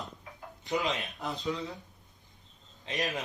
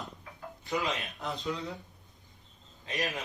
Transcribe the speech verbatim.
சொல்லுங்க. ஆ சொல்லுங்க ஐயா.